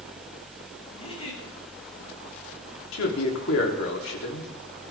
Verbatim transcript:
She would be a queer girl if she didn't.